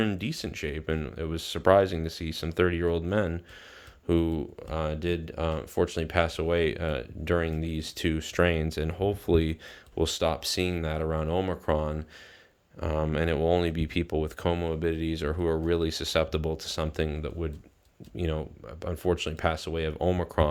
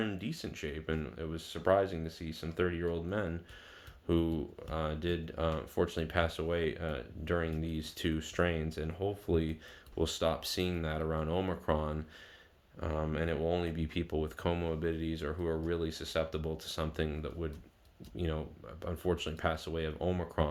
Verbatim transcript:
in decent shape, and it was surprising to see some thirty-year-old men who uh, did uh, fortunately pass away uh, during these two strains, and hopefully we'll stop seeing that around Omicron, um, and it will only be people with comorbidities or who are really susceptible to something that would, you know, unfortunately pass away of Omicron.